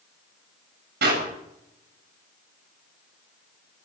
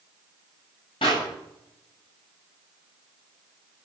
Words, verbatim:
(no speech)